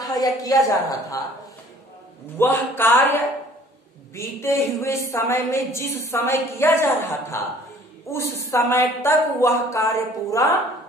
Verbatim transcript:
था या किया जाना था, वह कार्य बीते हुए समय में जिस समय किया जा रहा था उस समय तक वह कार्य पूरा